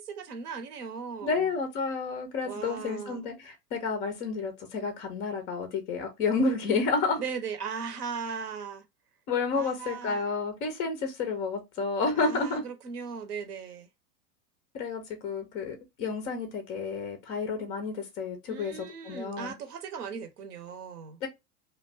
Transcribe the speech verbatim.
스가 장난 아니네요. 네 맞아요. 그래서 너무 와. 재밌었는데 제가 말씀드렸죠. 제가 간 나라가 어디게요? 영국이에요. 네네. 아하. 뭘 아. 먹었을까요? 피쉬앤칩스를 먹었죠. 아 그렇군요. 네네. 그래 가지고 그 영상이 되게 바이럴이 많이 됐어요 유튜브에서도 음. 아 보면. 또 화제가 많이 됐군요. 네.